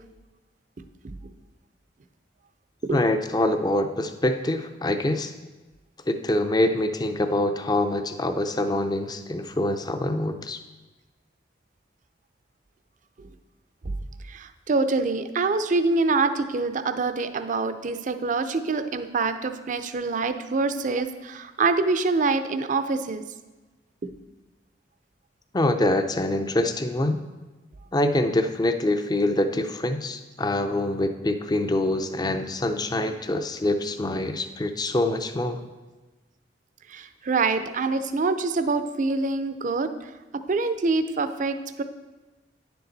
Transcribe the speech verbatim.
Uh, It's all about perspective, I guess. It uh, made me think about how much our surroundings influence our moods. Totally. I was reading an article the other day about the psychological impact of natural light versus artificial light in offices. Oh, that's an interesting one. I can definitely feel the difference. A room with big windows and sunshine just lifts my spirits so much more. Right, and it's not just about feeling good. Apparently, it affects